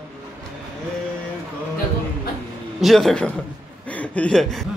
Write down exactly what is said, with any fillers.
ये देखो ये